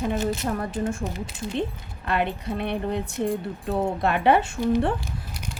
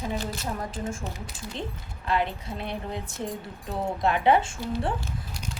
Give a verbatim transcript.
এখানে রয়েছে আমার জন্য সবুজ চুড়ি, আর এখানে রয়েছে দুটো গার্ডার সুন্দর,